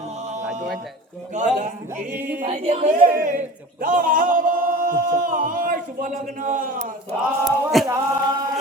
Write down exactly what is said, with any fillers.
शुभ लग्न